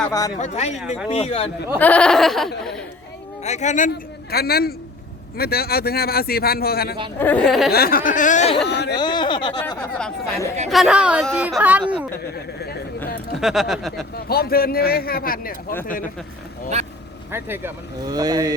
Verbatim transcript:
ผ่านเขาใช้อีกหนึ่งปีก่อนไอ้คันนั้นคันนั้นไม่ถึงเอาถึงห้าพันเอาสี่พันพอคันนั้นคันเท่าสี่พันพร้อมเทิร์นใช่ไหมห้าพันเนี่ยพร้อมเทิร์นไฮเทคอะมัน